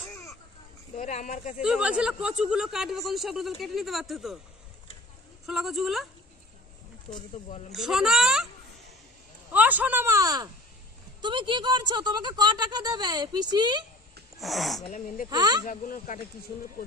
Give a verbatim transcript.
ধরে আমার কাছে তুই বলছিল কচুগুলো কাটবে, কোন সবগুলো তো কেটে নিতে পারতে তো। শোলা কচুগুলো তোরে তো বললাম। সোনা, ও সোনা মা তুমি কি করছো? তোমাকে ক টাকা দেবে পিসি? বললাম ইন্দে কচু শাকগুলো কাটে কি সুন্দর।